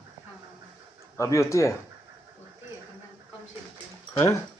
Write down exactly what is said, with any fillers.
हाँ। अभी होती है? होती है, कम से कम। हैं?